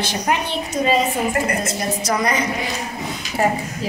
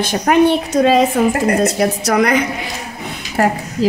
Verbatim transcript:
Proszę panie, które są w tym doświadczone. Tak.